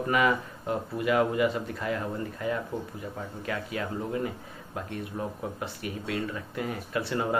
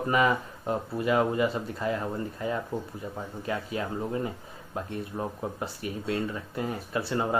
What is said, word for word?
अपना पूजा वूजा सब दिखाया, हवन दिखाया आपको, पूजा पाठ में क्या किया हम लोगों ने। बाकी इस ब्लॉग को बस यहीं पे एंड रखते हैं। कल से नवरात्र